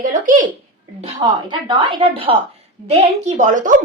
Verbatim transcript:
গেল কি ঢ, এটা ড, এটা ঢ। দেন কি বলতো